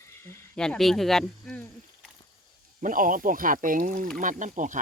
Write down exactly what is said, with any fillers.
ยันปีคือกันมันออกตัวขาเต็งมัดน้ำตัวขา